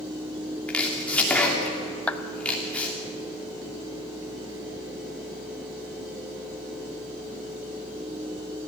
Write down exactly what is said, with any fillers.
(no speech)